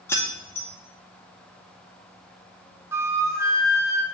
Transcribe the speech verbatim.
(no speech)